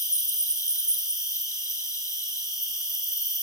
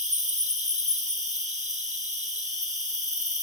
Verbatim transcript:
(no speech)